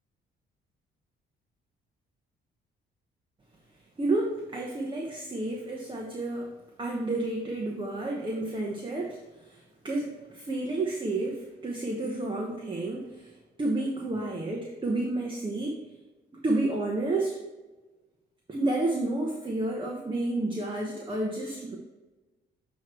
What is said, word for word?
You know, I feel like safe is such a underrated word in friendships because feeling safe to say the wrong thing, to be quiet, to be messy, to be honest, there is no fear of being judged or just